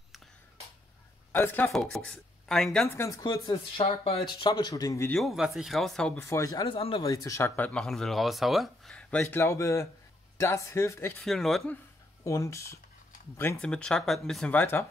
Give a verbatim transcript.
Alles klar, Folks. Ein ganz, ganz kurzes Sharkbite Troubleshooting Video, was ich raushaue, bevor ich alles andere, was ich zu Sharkbite machen will, raushaue. Weil ich glaube, das hilft echt vielen Leuten und bringt sie mit Sharkbite ein bisschen weiter.